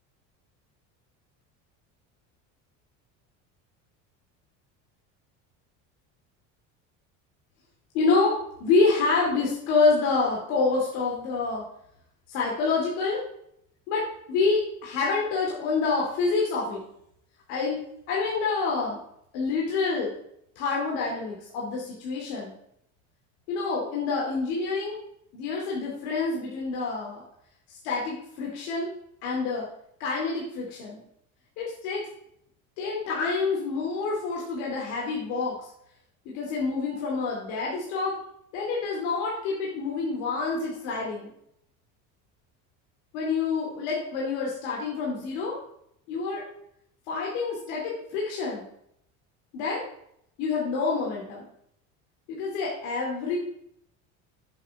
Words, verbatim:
You know, we have discussed the cost of the psychological, but we haven't touched on the physics of it. I I mean the literal thermodynamics of the situation. You know, in the engineering, there's a difference between the static friction and the kinetic friction. It takes ten times more force to get a heavy box, you can say, moving from a dead stop, then it does not keep it moving once it's sliding. When you like when you are starting from zero, you are fighting static friction. Then you have no momentum. You can say every